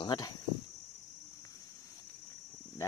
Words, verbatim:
hết rồi.